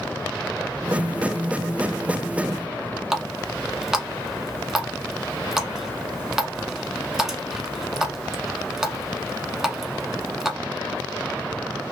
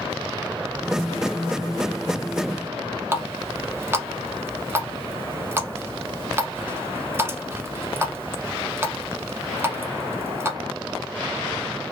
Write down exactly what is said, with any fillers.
(no speech)